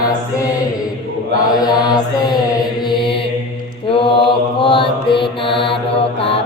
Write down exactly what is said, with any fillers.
สิปุปยาเสหิโยโคตินาโรกา